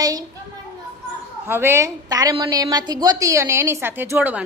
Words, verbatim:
હવે તારે મને એમાંથી ગોતી અને એની સાથે જોડવાનું.